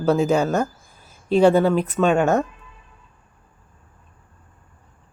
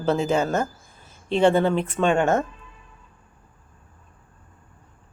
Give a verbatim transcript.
ಬಂದಿದೆ ಅನ್ನ. ಈಗ ಅದನ್ನು ಮಿಕ್ಸ್ ಮಾಡೋಣ.